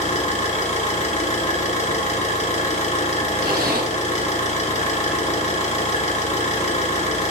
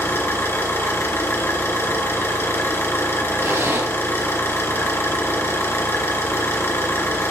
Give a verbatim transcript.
(no speech)